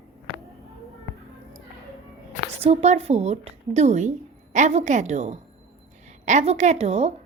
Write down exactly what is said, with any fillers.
Superfood দুই avocado. Avocado